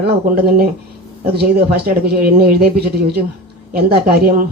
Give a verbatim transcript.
എണ്ണം കൊണ്ടുതന്നെ അത് ചെയ്ത് ഫസ്റ്റ് എടുക്ക് എന്നെ എഴുതേപ്പിച്ചിട്ട് ചോദിച്ചു എന്താ കാര്യം,